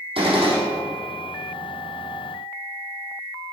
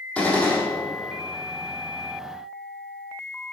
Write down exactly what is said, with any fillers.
(no speech)